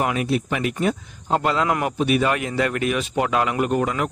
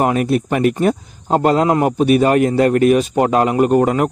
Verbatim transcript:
ஆனே click பண்ணிக்கங்க. அப்போ தான் நம்ம புதிதாக எந்த வீடியோஸ் போட்டாலும் உங்களுக்கு உடனே